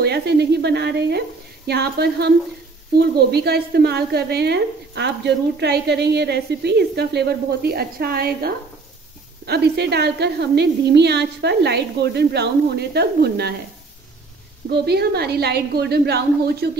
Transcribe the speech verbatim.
सोया से नहीं बना रहे हैं, यहाँ पर हम फूल गोभी का इस्तेमाल कर रहे हैं। आप जरूर ट्राई करें ये रेसिपी, इसका फ्लेवर बहुत ही अच्छा आएगा। अब इसे डालकर हमने धीमी आंच पर लाइट गोल्डन ब्राउन होने तक भुनना है। गोभी हमारी लाइट गोल्डन ब्राउन हो चुकी